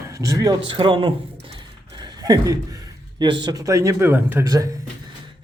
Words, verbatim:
drzwi od schronu. Jeszcze tutaj nie byłem, także